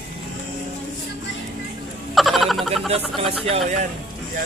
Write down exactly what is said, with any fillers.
Maganda sa Kalasyaw yan.